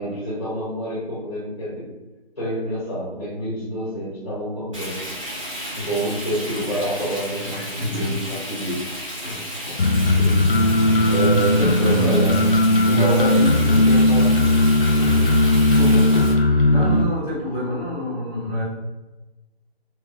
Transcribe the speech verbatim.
apresentar uma memória polémica, é tipo, tão engraçado. É que muitos docentes estavam com medo de um professor levar a palavra na academia. Mas pronto, olha, Não, não, não tem problema. Não, não, não é.